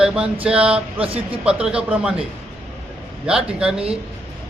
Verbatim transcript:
साहेबांच्या प्रसिद्धी पत्रकाप्रमाणे या ठिकाणी